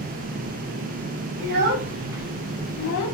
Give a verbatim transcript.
Hello?